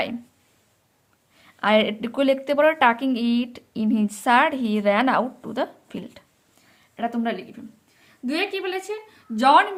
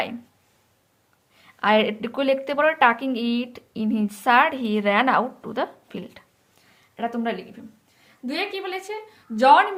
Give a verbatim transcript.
আর এটুকু লিখতে পারো talking it in his shirt he ran out to the field. এটা তোমরা লিখবে। দুয়ে কি বলেছে, জন